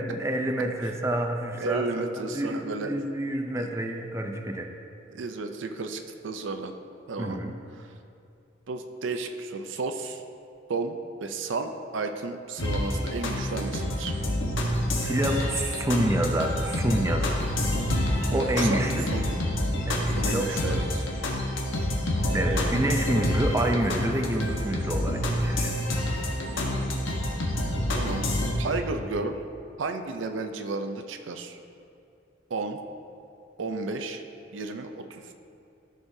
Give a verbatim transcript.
elli metre sağ hafif sağ. elli metre sonra böyle. yüz metre yukarı çıkacak. yüz metre yukarı çıktıktan sonra. Tamam. Hı-hı. Bu değişik bir soru. Sos, dom ve sal item sıralamasında en güçlü hangisidir? Pilav sun yazar, sun yazar. O en güçlü. Pilav evet. Evet, güneş mührü, ay mührü ve yıldız mührü olarak geçer. Tiger Girl hangi level civarında çıkar? on, on beş, yirmi, otuz.